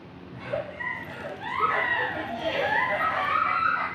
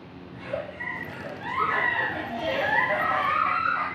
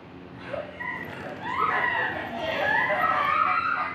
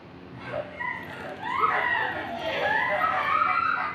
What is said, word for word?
(no speech)